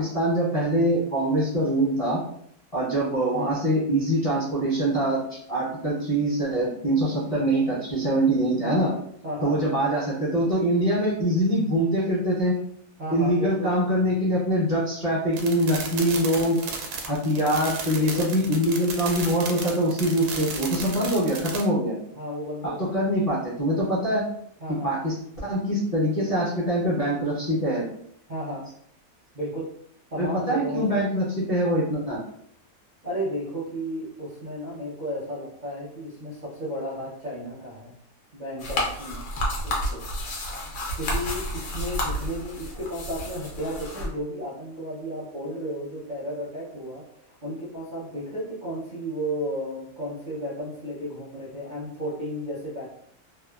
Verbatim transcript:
पाकिस्तान जब पहले कांग्रेस का रूल था और जब वहां से इजी ट्रांसपोर्टेशन था, आर्टिकल थ्री तीन सौ सत्तर नहीं था, थ्री सेवेंटी नहीं था ना, तो वो जब आ जा सकते थे तो इंडिया में इजीली घूमते फिरते थे इलीगल काम करने के लिए, अपने ड्रग्स ट्रैफिकिंग, नकली लोग, हथियार, तो ये सब भी इलीगल काम भी बहुत होता था उसी रूट से। वो तो सब बंद हो गया, खत्म हो गया, अब तो कर नहीं पाते। तुम्हें तो पता है कि पाकिस्तान किस तरीके से आज के टाइम पे बैंकरप्सी पे है। हाँ हाँ बिल्कुल, तुम्हें पता है क्यों बैंकरप्सी पे है वो इतना था? अरे देखो कि उसमें ना मेरे को ऐसा लगता है कि इसमें सबसे बड़ा हाथ चाइना का है बैंकरप्सी, क्योंकि इसमें जितने भी इसके पास आपने हथियार देखें, जो भी आतंकवादी आप बोल रहे हो, जो टेरर अटैक हुआ, उनके पास आप देख रहे थे कौन सी वो कौन से वेपन्स लेके घूम रहे थे, एम फोर्टीन जैसे